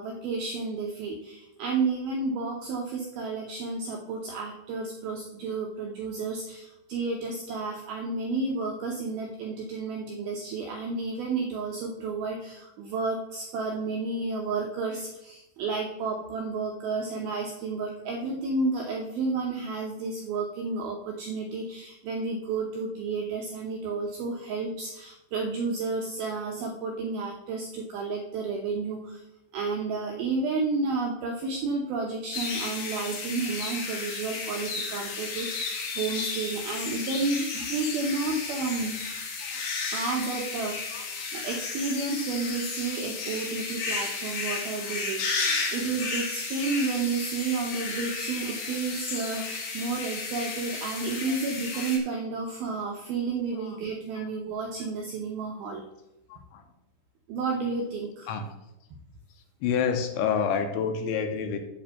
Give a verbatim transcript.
vacation they feel. And even box office collection supports actors, produ- producers, theater staff, and many workers in that entertainment industry. And even it also provide works for many uh, workers like popcorn workers and ice cream work. Everything, everyone has this working opportunity when we go to theaters. And it also helps producers, uh, supporting actors to collect the revenue. And uh, even uh, professional projection and lighting enhance the visual quality compared to home screen. And then we cannot um, add that uh, experience when we see at O T T platform. What I believe, it is big screen. When you see on the big screen, it feels uh, more excited, and it is a different kind of uh, feeling we will get when we watch in the cinema hall. What do you think? Yes, uh, I totally agree with